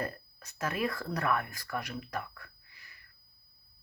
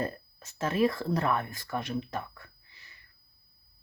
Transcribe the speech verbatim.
старих нравів, скажімо так.